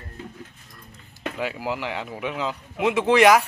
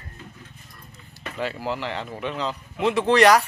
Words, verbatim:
Đây cái món này ăn cũng rất ngon. Muốn tôi cùi à?